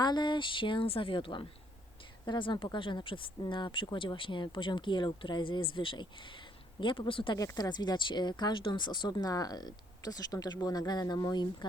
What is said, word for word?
ale się zawiodłam. Zaraz Wam pokażę na, przed, na przykładzie właśnie poziomki Yellow, która jest, jest wyżej. Ja po prostu, tak jak teraz widać, każdą z osobna, to zresztą też było nagrane na moim kanale,